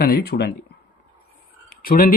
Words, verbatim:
అనేది చూడండి చూడండి